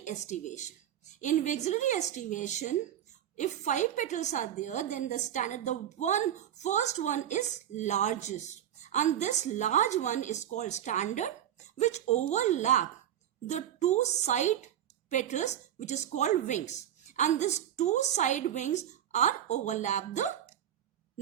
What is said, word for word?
estivation. In vexillary estivation, if five petals are there, then the standard, the one, first one is largest. And this large one is called standard, which overlap the two side petals, which is called wings. And these two side wings are overlap the